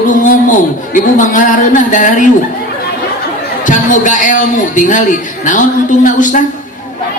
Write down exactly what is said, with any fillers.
Lu ngomong ibu mangalareunah dariuk can moga ilmu tingali naon untungna ustaz